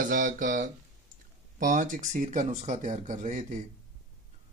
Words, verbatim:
ग़िज़ा का पाँच इक्सीर का नुस्खा तैयार कर रहे थे।